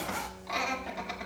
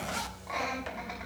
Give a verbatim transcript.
(no speech)